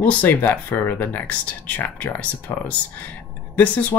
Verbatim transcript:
we'll save that for the next chapter, I suppose. This is one